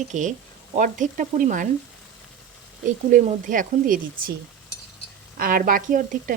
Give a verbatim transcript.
থেকে অর্ধেকটা পরিমাণ এই কুলের মধ্যে এখন দিয়ে দিচ্ছি, আর বাকি অর্ধেকটা